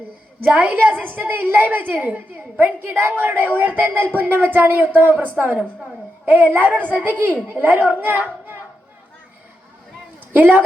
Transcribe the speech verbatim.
ജാഹിലിയ സിസ്റ്റത്തെ ഇല്ലായ്മ ചെയ്ത് പെൺകിടാങ്ങളുടെ ഉയർത്തെഴുന്നേൽപ്പ് ഉന്നം വെച്ചാണ് ഈ ഉത്തമ പ്രസ്താവനം. ഏ എല്ലാവരും ശ്രദ്ധിക്കുക, എല്ലാവരും ഉറങ്ങാ. ഈ ലോക